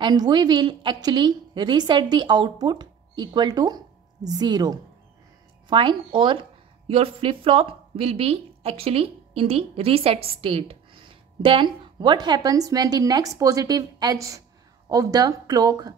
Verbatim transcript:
and we will actually reset the output equal to zero. Fine, or your flip-flop will be actually in the reset state. Then what happens when the next positive edge of the clock